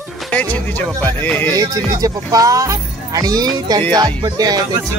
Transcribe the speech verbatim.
चिंदीचे पप्पा हे चिंदीचे पप्पा आणि त्यांचा आज बर्थडे आहे.